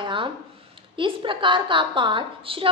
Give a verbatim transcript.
इस प्रकार का पाठ श्रवण